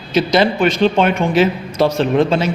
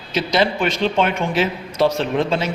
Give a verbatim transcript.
कि ten positional point होंगे तो आप ज़रूरत बनेंगे।